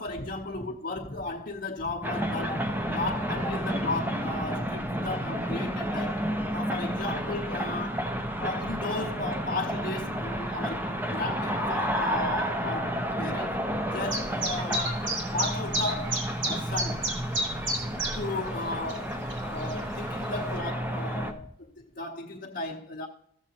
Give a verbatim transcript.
For example, would work until the job was done, not until the clock uh, struck the break at time. Uh, for example, uh, uh, in those uh, past days, um, our grandparents uh, uh, parents just uh, watch the sun to uh, uh, thinking the clock, uh, the, the thinking the time. Uh,